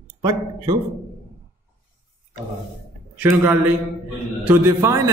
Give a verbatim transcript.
طق شوف شنو قال لي؟ to define